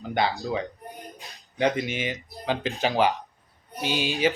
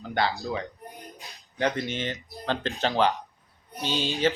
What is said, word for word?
มันดังด้วยแล้วทีนี้มันเป็นจังหวะมี เอฟ